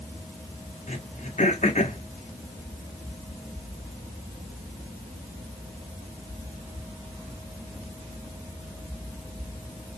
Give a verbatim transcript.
(no speech)